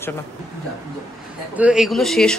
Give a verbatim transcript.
তো এগুলো শেষ